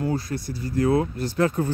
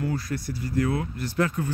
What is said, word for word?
où je fais cette vidéo. J'espère que vous